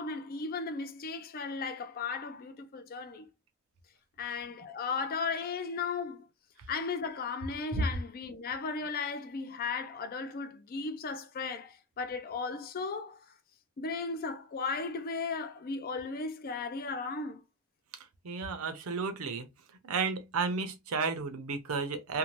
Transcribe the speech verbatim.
and even the mistakes felt like a part of beautiful journey. And at our age now, I miss the calmness, and we never realized we had. Adulthood gives us strength, but it also brings a quiet way we always carry around. Yeah, absolutely. And I miss childhood because